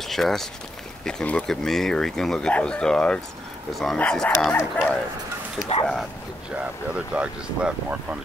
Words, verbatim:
chest. He can look at me or he can look at those dogs as long as he's calm and quiet. Good job, good job. The other dog just left. More fun.